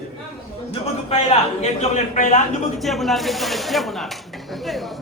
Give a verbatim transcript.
ñu bëgg pay la ngeen jox leen pay la ñu bëgg ceebu naar ngeen jox leen ceebu naar